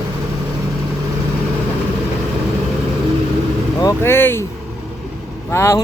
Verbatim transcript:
Okay. Kahon